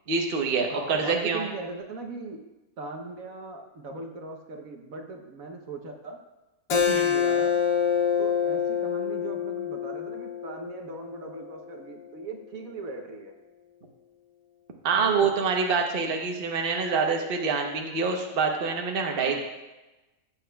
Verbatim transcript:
ये स्टोरी है। और कर्जा और ये क्यों? तुम कह रहे थे ना कि तान्या डबल क्रॉस कर गई, बट मैंने सोचा, समझ नहीं आया। तो ऐसी कहानी जो अपने तुम बता रहे थे ना कि तान्या डॉन को डबल क्रॉस कर गई, तो ये ठीक नहीं बैठ रही है। हाँ वो तुम्हारी बात सही लगी, इसलिए मैंने ना ज्यादा इस पे ध्यान भी नहीं दिया, उस बात को है ना मैंने हटाई।